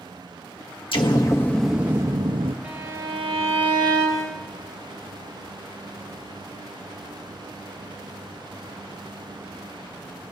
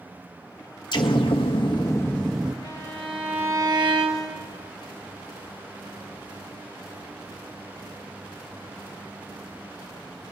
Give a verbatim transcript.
(no speech)